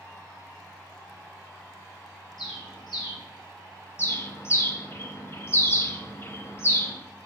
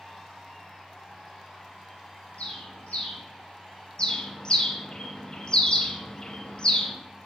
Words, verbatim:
(no speech)